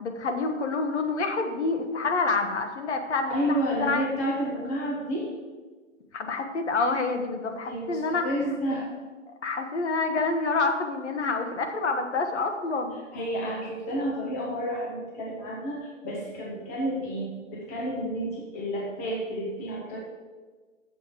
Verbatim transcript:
بتخليهم كلهم لون واحد، دي استحالة العبها عشان لعبتها قبل كده ايوه، حسيت ان اللي هي انا بتاعة المكعب دي. حسيت اه هي دي بالظبط، حسيت ان انا مستفزة. حسيت ان انا جالي انهيار عصبي منها، وفي الاخر ما عملتهاش اصلا. هي انا شفت لها طريقة مرة حد بيتكلم عنها، بس كان بيتكلم ايه، بتكلم ان انت اللفات تلفيها بطريقة